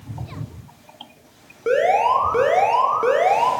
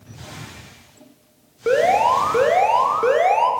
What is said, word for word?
(no speech)